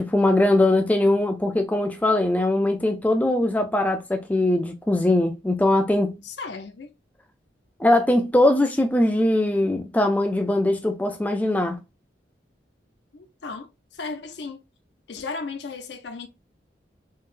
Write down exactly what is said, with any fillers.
tipo uma grandona, eu tenho uma, porque como eu te falei, né? A mamãe tem todos os aparatos aqui de cozinha. Então ela tem, Serve. ela tem todos os tipos de tamanho de bandeja que tu possa imaginar. Então, serve sim. Geralmente a receita a gente